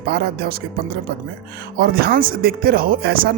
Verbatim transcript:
बारह अध्याय उसके पंद्रह पद में। और ध्यान से देखते रहो, ऐसा